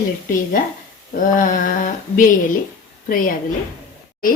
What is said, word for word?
ಇಟ್ಟು ಈಗ ಬೇಯಲಿ, ಫ್ರೈ ಆಗಲಿ.